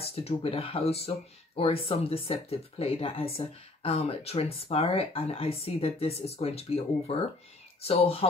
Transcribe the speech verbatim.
has to do with a house or some deceptive play that has um, transpired, and I see that this is going to be over. So how